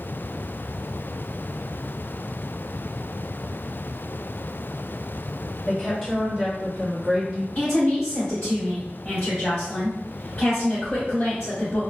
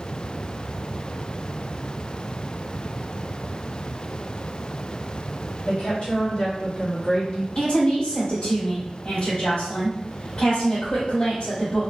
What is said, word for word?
They kept her on deck with them a great deal. Aunt Annice sent it to me, answered Jocelyn, casting a quick glance at the book